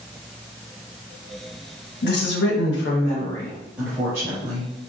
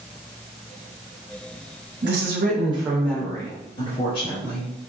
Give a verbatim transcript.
This is written from memory, unfortunately.